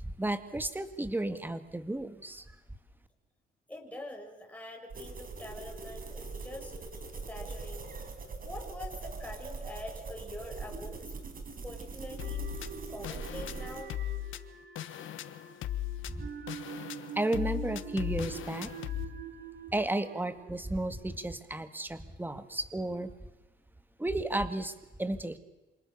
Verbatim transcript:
but we're still figuring out the rules. It does, and the pace of development is just staggering. What was the cutting edge a year ago is particularly commonplace now? I remember a few years back, A I art was mostly just abstract blobs or really obvious imitation.